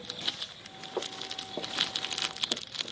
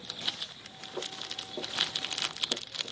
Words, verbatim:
(no speech)